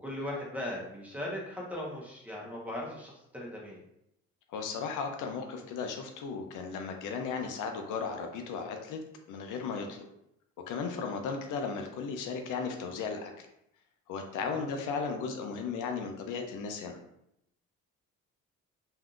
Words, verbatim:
كل واحد بقى بيشارك حتى لو مش يعني ما بيعرفش الشخص التاني ده مين. هو الصراحة أكتر موقف كده شُفته كان لمّا الجيران يعني ساعدوا جار عربيته عطلت من غير ما يطلب، وكمان في رمضان كده لمّا الكل يشارك يعني في توزيع الأكل، هو التعاون ده فعلًا جزء مهم يعني من طبيعة الناس هنا.